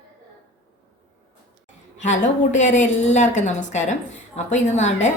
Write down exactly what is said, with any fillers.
Hello കൂട്ടുകാരെ, എല്ലാവർക്കും നമസ്കാരം. അപ്പോൾ ഇന്ന് നാളെ